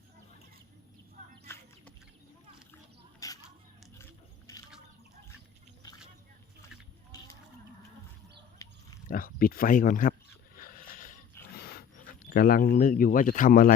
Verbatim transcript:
ปิดไฟก่อนครับกำลังนึกอยู่ว่าจะทำอะไร